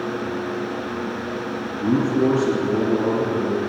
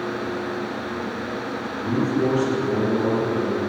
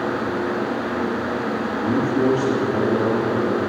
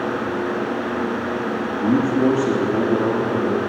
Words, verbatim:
Use force